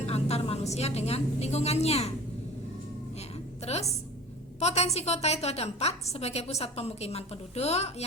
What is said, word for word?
antar manusia dengan lingkungannya. Ya, terus potensi kota itu ada empat sebagai pusat pemukiman penduduk.